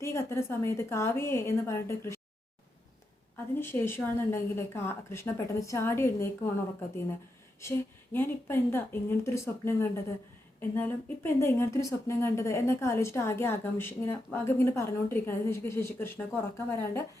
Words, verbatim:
തീ കത്തുന്ന സമയത്ത് കാവ്യയെ എന്ന് പറഞ്ഞിട്ട് കൃഷ്ണ അതിനുശേഷമാണെന്നുണ്ടെങ്കിൽ കാ കൃഷ്ണ പെട്ടെന്ന് ചാടി എഴുന്നേക്കുവാണ് ഉറക്കത്തിൽ നിന്ന്. പക്ഷേ ഞാനിപ്പോൾ എന്താ ഇങ്ങനത്തെ ഒരു സ്വപ്നം കണ്ടത്, എന്നാലും ഇപ്പം എന്താ ഇങ്ങനത്തെ ഒരു സ്വപ്നം കണ്ടത് എന്നൊക്കെ ആലോചിച്ചിട്ട് ആകെ ആകാംക്ഷ ഇങ്ങനെ ആകെ ഇങ്ങനെ പറഞ്ഞുകൊണ്ടിരിക്കുകയാണ്. ശശി കൃഷ്ണക്ക് ഉറക്കം വരാണ്ട്